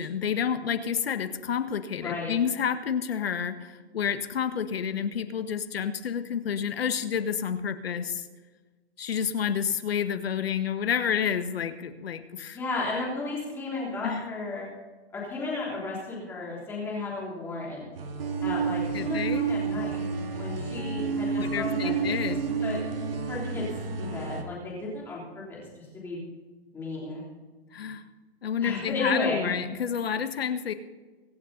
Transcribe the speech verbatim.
They don't like you said, it's complicated. Right. Things happen to her where it's complicated, and people just jump to the conclusion, "Oh, she did this on purpose. She just wanted to sway the voting," or whatever it is, like like Yeah, and the police came and got her or came in and arrested her saying they had a warrant at, like, two Did o'clock they? at night when she had just Wonder if gone they I think just to did. put her kids to bed, like, they did that on purpose just to be mean. I wonder if they But had a anyway warrant, 'cause a lotta times they